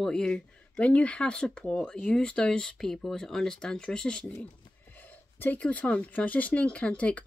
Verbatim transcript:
you. When you have support, use those people to understand transitioning. Take your time. Transitioning can take